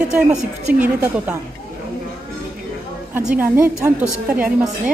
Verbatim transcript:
入れちゃいます。口に入れた途端味がねちゃんとしっかりありますね。